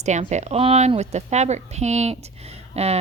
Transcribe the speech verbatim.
Stamp it on with the fabric paint. Um,